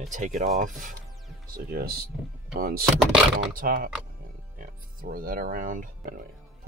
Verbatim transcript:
take it off. So just unscrew that on top and, and throw that around. Anyway,